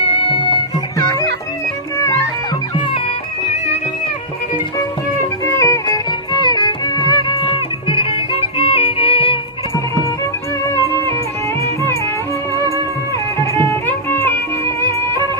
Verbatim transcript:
(no speech)